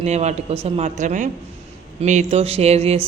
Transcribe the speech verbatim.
తినే వాటి కోసం మాత్రమే మీతో షేర్ చేసి